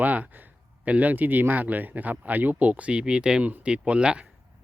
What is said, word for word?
ว่าเป็นเรื่องที่ดีมากเลยนะครับอายุปลูกสี่ปีเต็มติดผลแล้ว